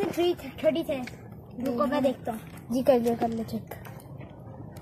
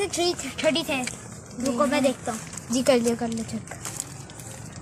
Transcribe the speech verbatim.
Three thirty थे। रुको मैं देखता हूँ जी। कर लिया कर लिया चेक।